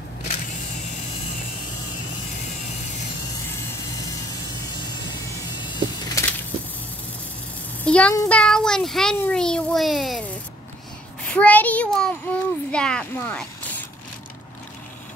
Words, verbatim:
Young Bao and Henry win. Freddy won't move that much.